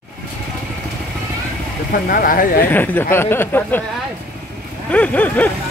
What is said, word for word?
Chụp hình nó lại vậy. Ai chụp hình rồi ai?